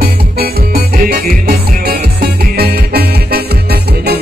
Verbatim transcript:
(no speech)